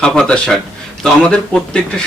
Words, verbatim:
Half হাতা shirt. তো আমাদের প্রত্যেকটা